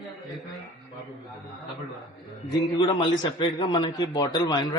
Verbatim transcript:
దీనికి కూడా మళ్ళీ సెపరేట్ గా మనకి బాటిల్ వైన్